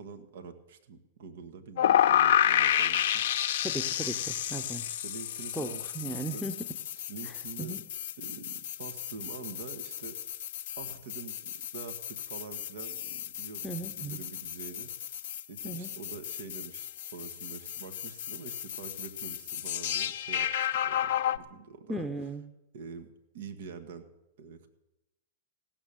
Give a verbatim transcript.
falan aratmıştım Google'da. Bilmiyorum. Tabii ki tabii ki. Her zaman. İşte Talk yani. Linkini e, bastığım anda işte ah dedim ne yaptık falan filan biliyordum bizlerin bileceğini. E, işte, o da şey demiş sonrasında işte bakmışsın ama işte takip etmemişsin falan diye şey yapmıştım. Yani. E, iyi bir yerden